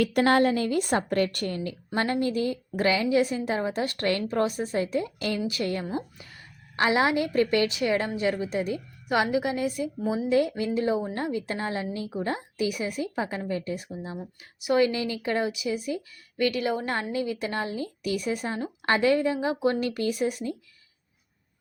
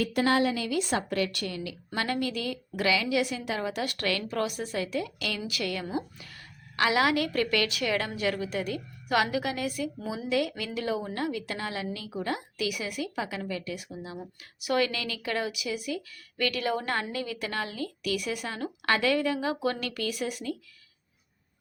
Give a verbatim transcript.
విత్తనాలనేవి separate చేయండి. మనం ఇది గ్రైండ్ చేసిన తర్వాత స్ట్రెయిన్ ప్రాసెస్ అయితే ఏం చేయము, అలానే ప్రిపేర్ చేయడం జరుగుతుంది. సో అందుకనేసి ముందే విందులో ఉన్న విత్తనాలన్నీ కూడా తీసేసి పక్కన పెట్టేసుకుందాము. సో నేను ఇక్కడ వచ్చేసి వీటిలో ఉన్న అన్ని విత్తనాలని తీసేసాను. అదేవిధంగా కొన్ని పీసెస్ని